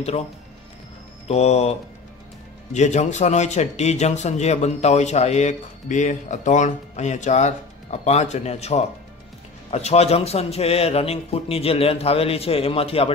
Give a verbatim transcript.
મિત્રો તો જે જંક્શન હોય છે ટી જંક્શન જે બનતા હોય છે આ એક બે આ ત્રણ અહીંયા ચાર આ પાંચ અને છ આ છ જંક્શન છે એ રનિંગ ફૂટની જે લેન્થ આવેલી છે એમાંથી આપણે